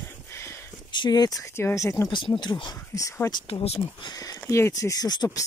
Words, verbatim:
Еще яйца хотела взять, но посмотрю. Если хватит, то возьму. Яйца еще, чтобы